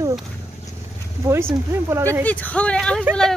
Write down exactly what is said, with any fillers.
boys पनि बोलाउँदाखेरि छ भने आफै बोलायो